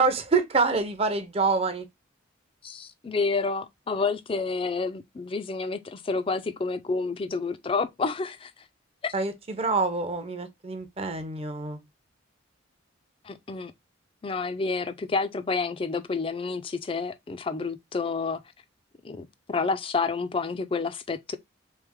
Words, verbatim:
cercare di fare i giovani. Vero, a volte bisogna metterselo quasi come compito, purtroppo. Dai, io ci provo, mi metto d'impegno. Mh-mh. No, è vero, più che altro poi anche dopo gli amici, cioè, mhmm, fa brutto, mhmm, tralasciare un po' anche quell'aspetto